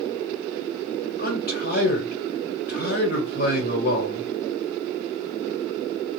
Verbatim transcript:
I'm tired. Tired of playing alone.